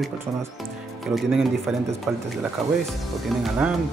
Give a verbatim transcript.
personas que lo tienen en diferentes partes de la cabeza, lo tienen adelante,